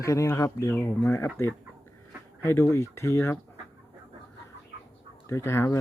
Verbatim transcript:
แค่นี้นะครับเดี๋ยวผมมาอัปเดตให้ดูอีกทีครับเดี๋ยวจะหาเวลา